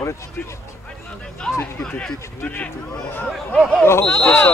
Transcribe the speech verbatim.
Oh,